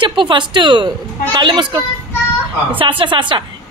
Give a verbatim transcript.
చెప్పు ఫస్ట్ కళ్ళు మూసుకో శాస్త్ర శాస్త్ర